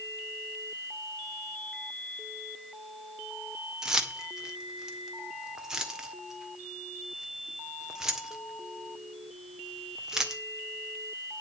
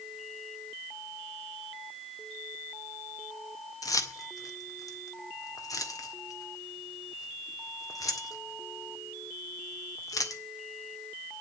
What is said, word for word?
(no speech)